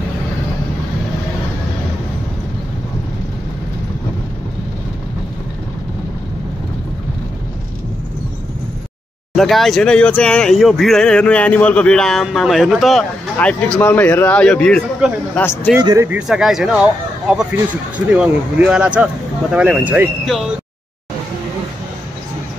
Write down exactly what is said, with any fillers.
ल गाइज हैन यो चाहिँ यो भिड हैन हेर्नु एनिमलको भिड आमामा हेर्नु त आइफ्लिक्स मलमा हेरेर यो भिड लास्टै धेरै भिड छ गाइज हैन अब फिल्म सुटिङ हुनेवाला छ म तपाईलाई भन्छु है।